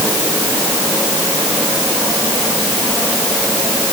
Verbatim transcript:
(no speech)